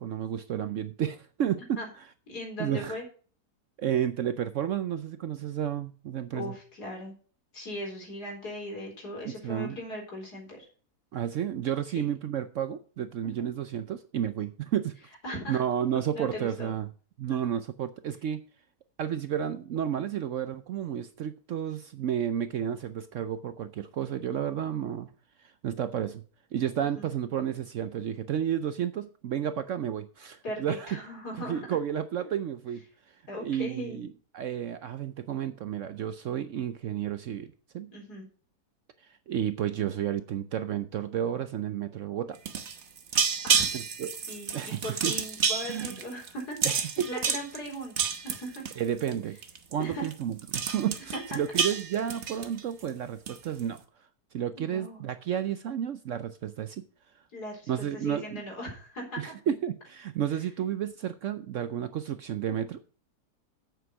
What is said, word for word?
o no me gustó el ambiente. Ajá. ¿Y en O dónde sea, fue? en Teleperformance, no sé si conoces a esa empresa. Uf, claro. Sí, eso es gigante y de hecho O ese fue mi sea, primer call center. ah, sí, yo recibí mi Sí. primer pago de tres Ujú. millones doscientos y me fui. No, no ¿No te soporté, o gustó? sea, no, no soporté. Es que al principio eran normales y luego eran como muy estrictos, me, me querían hacer descargo por cualquier cosa. Yo la verdad no, no estaba para eso. Y ya estaban pasando por la necesidad, entonces yo dije, tres millones doscientos, venga para acá, me voy. O sea, Perfecto. cogí, cogí la plata y me fui. Ok. Y, eh, ah, ven, te comento, mira, yo soy ingeniero civil, ¿sí? Ujú. Y pues yo soy ahorita interventor de obras en el metro de Bogotá. Y, y por fin va a haber metro. Es la gran pregunta. Eh, depende. ¿Cuándo quieres tu metro? Si lo quieres ya pronto, pues la respuesta es no. Si lo quieres de No, aquí a diez años, la respuesta es sí. la No sé, respuesta sigue no, siendo no. no sé si tú vives cerca de alguna construcción de metro.